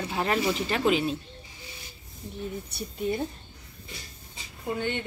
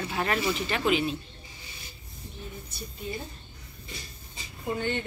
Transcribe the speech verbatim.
ভাড়ার বটিটা করে নিই। দিয়ে দিচ্ছি তেল, ফোড়নে